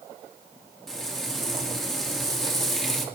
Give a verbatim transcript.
(no speech)